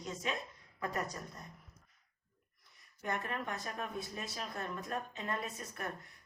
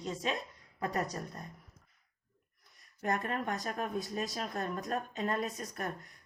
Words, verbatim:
तरीके से पता चलता है। व्याकरण भाषा का विश्लेषण कर मतलब एनालिसिस कर